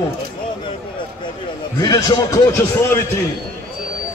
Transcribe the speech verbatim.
Vidjet ćemo ko će slaviti